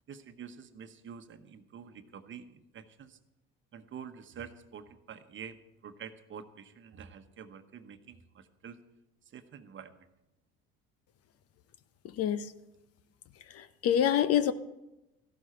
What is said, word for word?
This reduces misuse and improves recovery. Infections control research supported by A I protects both patient and the healthcare worker, making hospitals safer environment. Yes, A I is